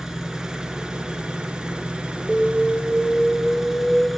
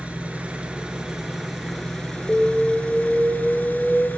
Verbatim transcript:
(no speech)